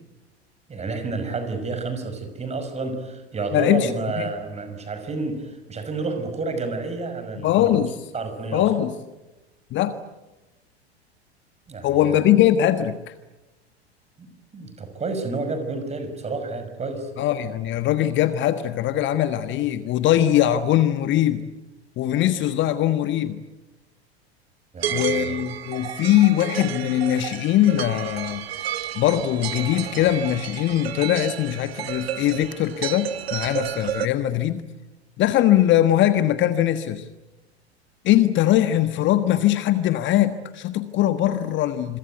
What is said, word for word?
يعني احنا لحد الدقيقه خمسة وستين اصلا ما يعتبر لعبتش ما ما- مش عارفين مش عارفين نروح بكره جماعيه على المرمى خالص بتاع ركنيه اصلا. خالص. لا، هو يعني مبابي جايب هاتريك. طب كويس ان هو جاب جول تالت بصراحه، يعني كويس. اه يعني الراجل جاب هاتريك، الراجل عمل اللي عليه وضيع جون مريب، وفينيسيوس ضيع جون مريب. يعني و- وفي واحد من الناشئين آه، برضو جديد كده من الناشئين طلع اسمه مش عارف ايه، فيكتور كده معانا في في ريال مدريد، دخل مهاجم مكان فينيسيوس. انت رايح انفراد، مفيش حد معاك، شاط الكرة بره